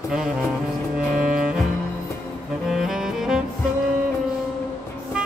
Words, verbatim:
(no speech)